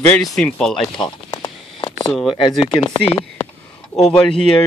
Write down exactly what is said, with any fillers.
Very simple, I thought. So as you can see over here,